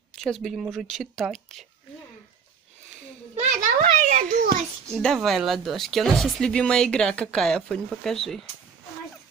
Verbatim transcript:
Сейчас будем уже читать. Ма, давай ладошки. Давай ладошки. У нас сейчас любимая игра какая, Фонь, покажи.